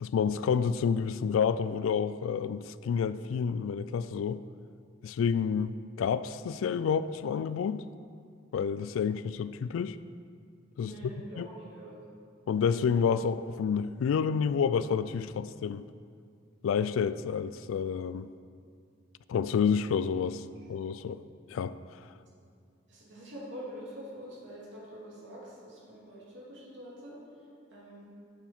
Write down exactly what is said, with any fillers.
dass man es konnte zu einem gewissen Grad und wurde auch, äh, und es ging halt vielen in meiner Klasse so. Deswegen gab es das ja überhaupt nicht im Angebot, weil das ist ja eigentlich nicht so typisch, dass es das Nee, gibt. auch nicht. Also, Und deswegen war es auch auf einem höheren Niveau, aber es war natürlich trotzdem leichter jetzt als ähm, Französisch oder sowas. Also so, ja. was, was ich auch voll blöd fand, wo du es gerade jetzt gerade drüber sagst, was ich vorhin bei euch Türkischen so hatte. Ähm,